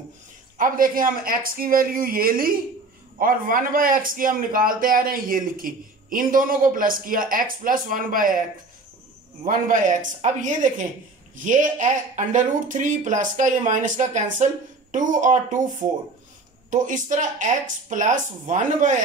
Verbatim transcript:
अब देखिए हम x की वैल्यू ये ली और वन बाय एक्स की हम निकालते आ रहे हैं, ये लिखी, इन दोनों को प्लस किया, x plus one by x one by x. अब ये देखें, ये अंडर रूट थ्री प्लस का ये माइनस का कैंसिल, टू और टू फोर, तो इस तरह x प्लस वन बाय